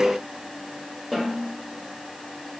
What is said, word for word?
(no speech)